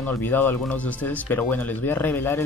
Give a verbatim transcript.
Han olvidado algunos de ustedes, pero bueno, les voy a revelar el